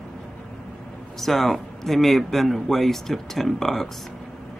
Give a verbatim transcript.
So they may have been a waste of ten bucks.